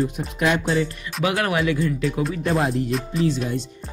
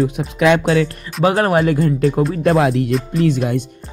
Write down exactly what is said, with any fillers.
Subscribe करें, बगल वाले घंटे को भी दबा दीजिए प्लीज़ गाइस।